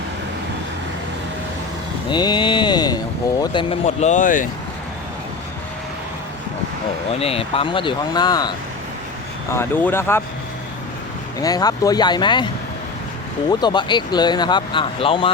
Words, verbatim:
นี่โอ้โหเต็มไปหมดเลยโอ้โหนี่ปั๊มก็อยู่ข้างหน้าอ่าดูนะครับยังไงครับตัวใหญ่ไหมโอ้โหตัวบะเอ็กเลยนะครับอ่ะเรามา